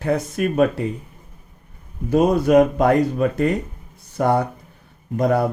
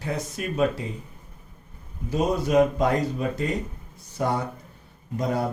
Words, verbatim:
अट्ठासी बटे दो हज़ार बाईस बटे सात बराबर